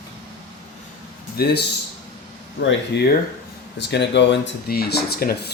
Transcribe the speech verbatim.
This right here is going to go into these. It's going to